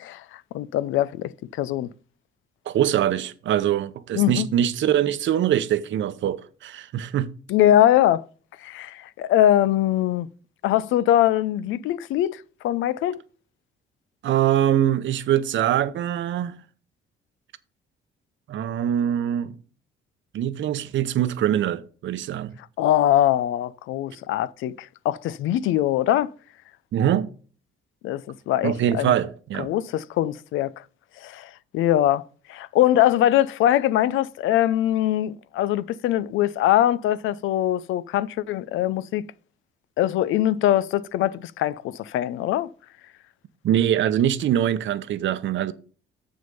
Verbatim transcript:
Und dann wäre vielleicht die Person. Großartig. Also, das ist nicht, Mhm. nicht, zu, nicht zu Unrecht, der King of Pop. Ja, ja. Ähm, hast du da ein Lieblingslied von Michael? Ähm, ich würde sagen, ähm, Lieblingslied Smooth Criminal, würde ich sagen. Oh, großartig. Auch das Video, oder? Mhm. Das ist, war Auf echt jeden ein Fall, ja. großes Kunstwerk. Ja. Und also, weil du jetzt vorher gemeint hast, ähm, also du bist in den U S A und da ist ja so, so Country-Musik, also in und da hast du jetzt gemeint, du bist kein großer Fan, oder? Nee, also nicht die neuen Country-Sachen. Also